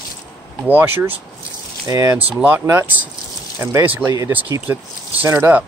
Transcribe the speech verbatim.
washers and some lock nuts, and basically it just keeps it centered up.